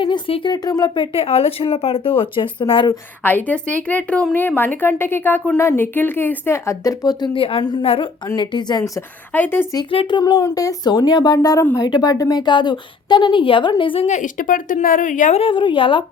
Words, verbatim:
Secret room లో పెట్టే ఆలోచనలు పడుతూ వచ్చేస్తున్నారు. అయితే సీక్రెట్ రూమ్ ని మణికంఠకి కాకుండా నిఖిల్ కి ఇస్తే అద్దరిపోతుంది అంటున్నారు నెటిజన్స్. అయితే సీక్రెట్ రూమ్ లో ఉంటే సోనియా బండారం బయటపడమే కాదు, తనని ఎవరు నిజంగా ఇష్టపడుతున్నారు, ఎవరెవరు ఎలా